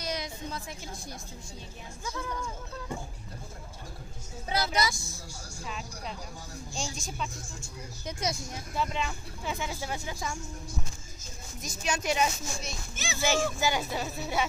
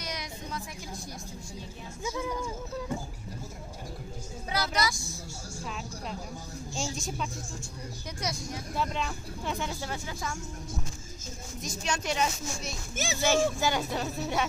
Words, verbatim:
Jest masakrycznie z tym śniegiem. Prawdaż? Tak, prawda. Ja nigdzie się patrzeć tu. Ja też nie. Dobra, to ja zaraz do was wracam. Gdzieś piąty raz mówię, że zaraz do was wracam.